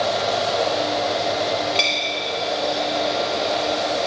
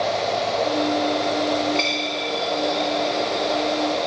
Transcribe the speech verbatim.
(no speech)